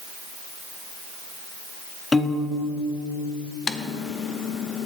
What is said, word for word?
(no speech)